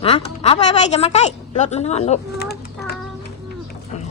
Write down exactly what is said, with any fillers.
อ่ะเอาไปไปจะมาใกล้รถมันหอนลูก